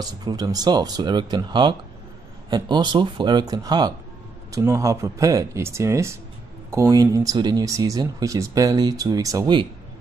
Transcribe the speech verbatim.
to prove themselves to Erik ten Hag, and also for Erik ten Hag to know how prepared his team is going into the new season, which is barely two weeks away.